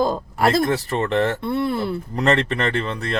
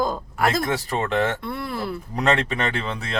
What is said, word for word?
neck ரெஸ்டோட முன்னாடி பின்னாடி வந்து